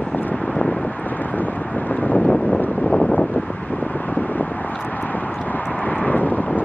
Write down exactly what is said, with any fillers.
(no speech)